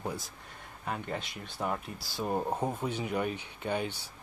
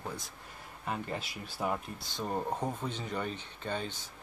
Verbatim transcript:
was, and get a stream started. So hopefully you enjoy, guys.